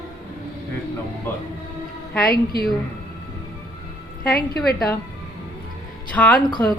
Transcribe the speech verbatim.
एक number. Thank you thank you बेटा. छान ख